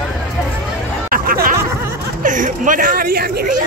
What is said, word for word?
मजा आ रही है।